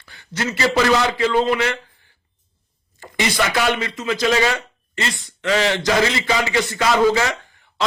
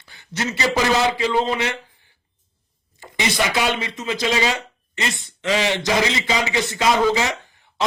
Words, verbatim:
जिनके परिवार के लोगों ने इस अकाल मृत्यु में चले गए, इस जहरीली कांड के शिकार हो गए।